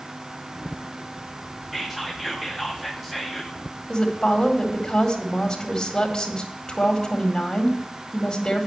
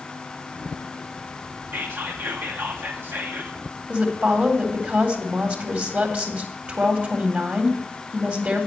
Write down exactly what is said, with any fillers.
Does it follow that because the monster has slept since twelve twenty-nine, he must therefore